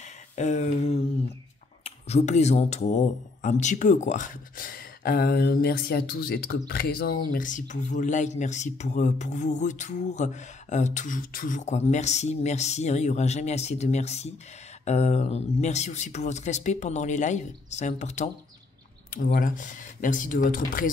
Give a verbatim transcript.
Euh, je plaisante oh, un petit peu, quoi. Euh, merci à tous d'être présents, merci pour vos likes, merci pour, euh, pour vos retours, euh, toujours, toujours quoi, merci, merci, hein, il n'y aura jamais assez de merci, euh, merci aussi pour votre respect pendant les lives, c'est important, voilà, merci de votre présence.